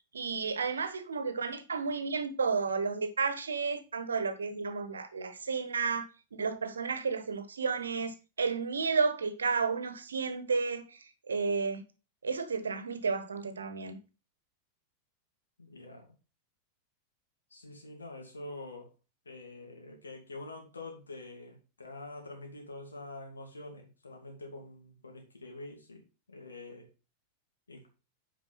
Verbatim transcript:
Y además es como que conecta muy bien todo, los detalles, tanto de lo que es, digamos, la, la escena, los personajes, las emociones, el miedo que cada uno siente, eh, eso te transmite bastante también. Ya. Sí, sí, no, eso, eh, que, que un autor te, te haga transmitir todas esas emociones solamente con, con escribir, sí. Eh,